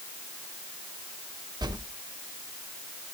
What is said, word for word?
(no speech)